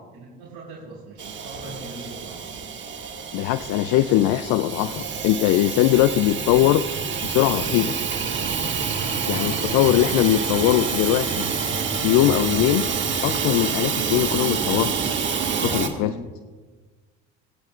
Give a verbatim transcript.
بالعكس انا شايف ان هيحصل اضعافها. انت الانسان دلوقتي بيتطور بسرعه رهيبه، يعني التطور اللي احنا بنتطوره دلوقتي في يوم او يومين اكتر من الاف السنين اللي كنا بنتطورها في الفتره اللي فاتت.